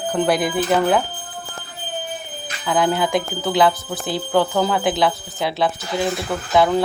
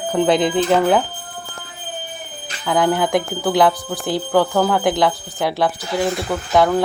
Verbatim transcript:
এখন বাইরে দিকে আমরা। আর আমি হাতে কিন্তু গ্লাভস পরছি, এই প্রথম হাতে গ্লাভস পরছি, আর গ্লাভসটি পরে কিন্তু খুব দারুণ